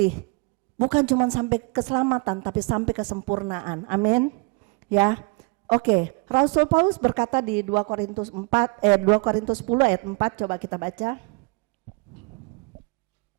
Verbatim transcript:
Bukan cuma sampai keselamatan, tapi sampai kesempurnaan. Amin. Ya. Oke, Rasul Paulus berkata di dua Korintus empat eh dua Korintus sepuluh ayat empat, coba kita baca.